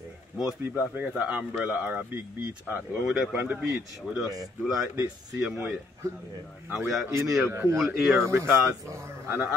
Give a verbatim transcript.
Most people have to get an umbrella or a big beach hat. When we're up on the beach, we just yeah. do like this, same way. Yeah. And we are inhale cool air because and